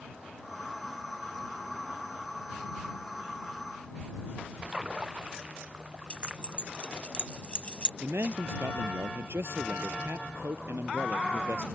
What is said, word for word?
The man from Scotland Yard had just surrendered hat, coat, and umbrella to the vestry.